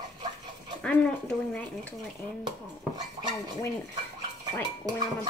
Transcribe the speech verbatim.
I'm not doing that until the end. Oh, when, like, when I'm